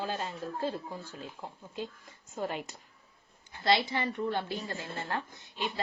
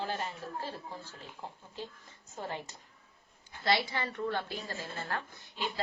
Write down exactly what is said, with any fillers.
Smaller ஆங்கிளுக்கு இருக்கும்னு சொல்லியிருக்கோம். Okay, so right right hand rule அப்படிங்கிறது என்னன்னா, if the